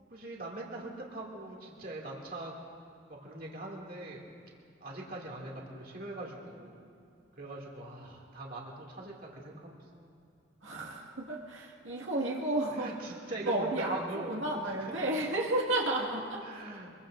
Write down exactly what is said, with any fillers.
그지, 난 맨날 획득하고 진짜 애 낳자 막 그런 얘기 하는데 아직까지 아내가 별로 싫어해가지고 그래가지고 아 다음 아내 또 찾을까 그 생각하고 있어. 이거, 이거, 진짜 이거 너 좀 어디 말, 너, 아프구나. 나 요새.